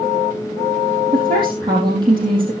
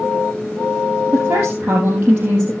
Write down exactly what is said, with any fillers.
The first problem contains the